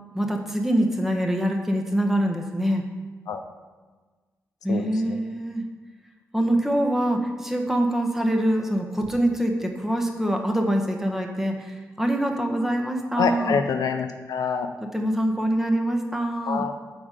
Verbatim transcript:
また次に繋げるやる気に繋がるんですね。はい。へそうですね。え。あの、今日は習慣化されるそのコツについて詳しくアドバイスいただいてありがとうございました。はい、ありがとうございました。とても参考になりました。は